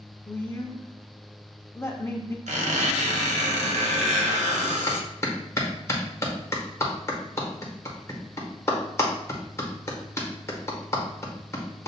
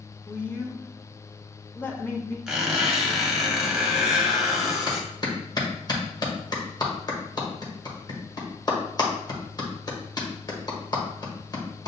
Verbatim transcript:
Will you let me be?